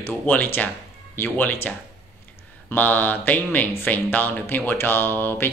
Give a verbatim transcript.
tụ uo li chả, yêu uo li chả, mà tính mình phèn đau nữa phèn uo cho